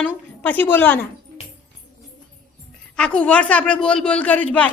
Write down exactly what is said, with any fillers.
પછી બોલવાના આખું વર્ષ આપણે બોલ બોલ કર્યું જ ભાઈ.